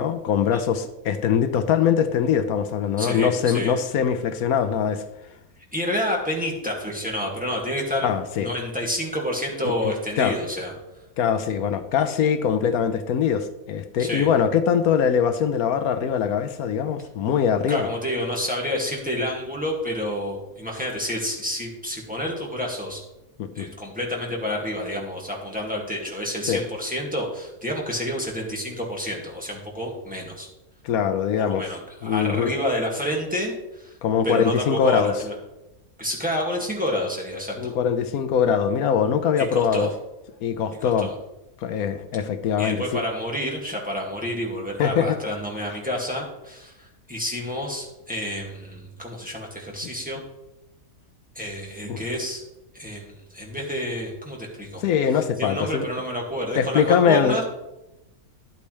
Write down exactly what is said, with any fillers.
¿no? Con brazos extendidos, totalmente extendidos estamos hablando, ¿no? No, Sí, sem- no sí. semiflexionados, nada de eso. Y en realidad apenita flexionado, pero no, tiene que Ah, estar sí. noventa y cinco por ciento extendido, o Claro, sea. claro, sí, bueno, casi completamente extendidos. Este, y Sí. bueno, ¿qué tanto la elevación de la barra arriba de la cabeza, digamos? Muy Claro, arriba. como te digo, no sabría decirte el ángulo, pero imagínate, si, si, si- si poner tus brazos Ujú. eh, completamente para arriba, digamos, apuntando al techo, es el Sí, cien por ciento, digamos que sería un setenta y cinco por ciento, o sea, un poco menos. claro, Un poco digamos. menos. Ujú. Arriba de la frente, Como un pero no cuarenta y cinco tampoco a la grados. altura. Es cada cuarenta y cinco grados sería, Un exacto. cuarenta y cinco grados. Mira vos, nunca había Y probado. costó, Y y costó. costó. Eh, Y efectivamente, después para sí. morir, ya para morir y volver arrastrándome a mi casa, hicimos, eh, ¿cómo se llama este ejercicio? Eh, el que es, eh, en vez de, ¿cómo te explico? Sí, no hace Tiene un falta. nombre Sí. pero no me lo acuerdo. Es con las Explícame el. mancuernas,